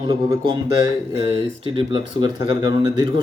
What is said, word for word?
মূলভাবে কম দেয়, steady blood sugar থাকার কারণে দীর্ঘ